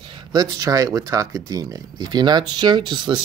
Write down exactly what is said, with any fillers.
Let's try it with Takadime. If you're not sure, just listen.